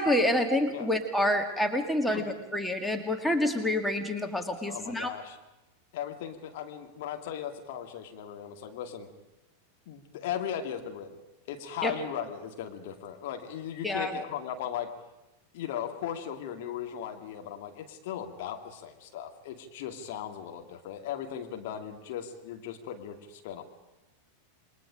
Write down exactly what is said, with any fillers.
Exactly, and I think Yeah. with art, everything's already been created. We're kind of just rearranging the puzzle Oh pieces my now. gosh. Everything's been, I mean, when I tell you that's the conversation everyone, it's like, listen, every idea has been written. It's how you Yep. write it is going to be different. Like, you, you can't Yeah. get hung up on, like, you know, of course you'll hear a new original idea, but I'm like, it's still about the same stuff. It just sounds a little different. Everything's been done. You're just, you're just putting your spin on it.